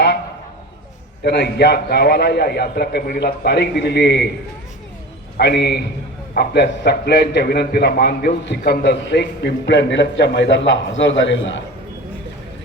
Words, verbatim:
त्यानं या गावाला या यात्रा कमिटीला तारीख दिलेली आहे आणि आपल्या सगळ्यांच्या विनंतीला मान देऊन सिकंदर शेख पिंपळ्या निलकच्या मैदानाला हजर झालेला